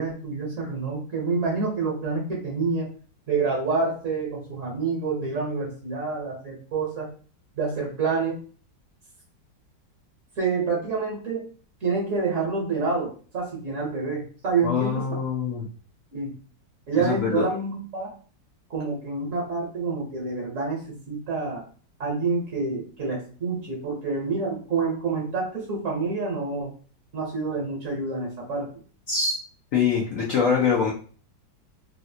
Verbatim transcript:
estuviera ese renovo, que me imagino que los planes que tenía de graduarse con sus amigos, de ir a la universidad, de hacer cosas, de hacer planes, se prácticamente tienen que dejarlos de lado, o sea, si tiene al bebé, o sea, yo entiendo eso. Y ella entró a mi papá como que en una parte como que de verdad necesita alguien que, que la escuche, porque mira, como comentaste, su familia no, no ha sido de mucha ayuda en esa parte. Sí, de hecho ahora que lo,